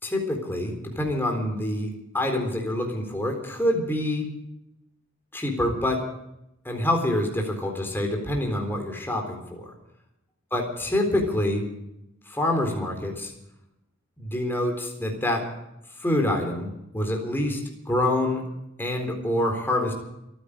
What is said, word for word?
typically, depending on the items that you're looking for, it could be cheaper, but and healthier is difficult to say depending on what you're shopping for. But typically, farmers markets denotes that that food item was at least grown and or harvested